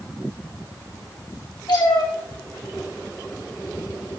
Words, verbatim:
(no speech)